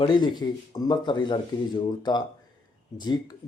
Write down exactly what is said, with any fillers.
ਪੜ੍ਹੀ ਲਿਖੀ ਅੰਮ੍ਰਿਤਧਾਰੀ ਲੜਕੀ ਦੀ ਜ਼ਰੂਰਤ ਆ। ਜੀ